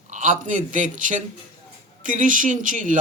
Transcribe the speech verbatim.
আপনি দেখছেন তিরিশ ইঞ্চি